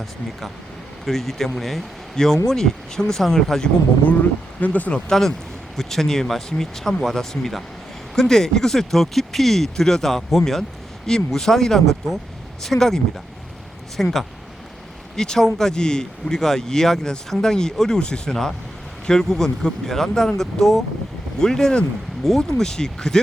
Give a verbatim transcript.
않습니까? 그렇기 때문에 영원히 형상을 가지고 머무르는 것은 없다는 부처님의 말씀이 참 와닿습니다. 근데 이것을 더 깊이 들여다보면 이 무상이란 것도 생각입니다. 생각. 이 차원까지 우리가 이해하기는 상당히 어려울 수 있으나 결국은 그 변한다는 것도 원래는 모든 것이 그대로